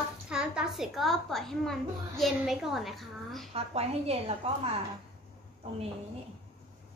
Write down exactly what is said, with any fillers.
ทานตัดเสร็จก็ปล่อยให้มันเย็นไว้ก่อนนะคะพักไว้ให้เย็นแล้วก็มาตรงนี้